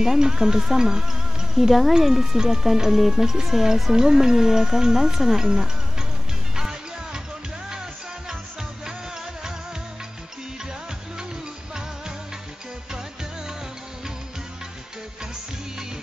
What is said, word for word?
dan makan bersama. Hidangan yang disediakan oleh masjid saya sungguh menyediakan dan sangat enak.